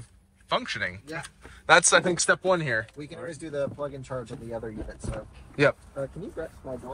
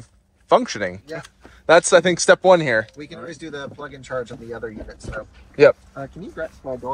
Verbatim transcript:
functioning. Yeah. That's, I think, step one here. We can always do the plug and charge of the other unit. So. Yep. Uh, can you grab my door?